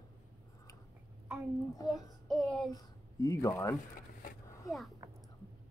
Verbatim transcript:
And this is... Egon. Yeah.